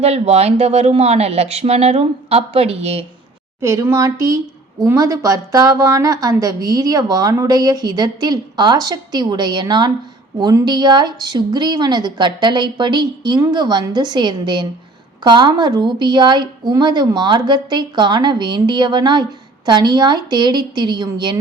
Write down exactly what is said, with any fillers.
நீங்கள் வாய்ந்தவருமான லக்ஷ்மணரும் அப்படியே. பெருமாட்டி, உமது பர்த்தாவான அந்த வீரியவானுடைய ஹிதத்தில் ஆசக்தி உடைய நான் ஒண்டியாய் சுக்ரீவனது கட்டளைப்படி இங்கு வந்து சேர்ந்தேன். காம ரூபியாய் உமது மார்க்கத்தை காண வேண்டியவனாய் தனியாய் தேடித் திரியும் என்